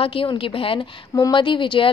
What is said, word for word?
कि उनकी बहन मोहम्मदी विजया